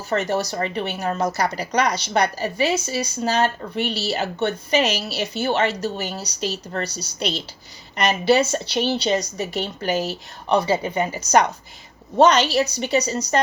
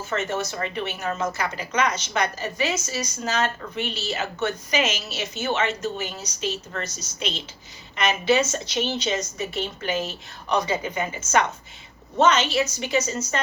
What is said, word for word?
for those who are doing normal capita clash. But this is not really a good thing if you are doing state versus state. And this changes the gameplay of that event itself. Why? It's because instead